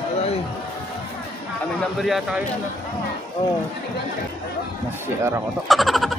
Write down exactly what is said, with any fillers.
Aming number yata yun. Oo. Nasi-ara ko to.